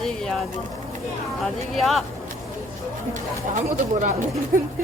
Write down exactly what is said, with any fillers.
아직이야 아직. 아직이야. 아무도 뭘 안 했는데.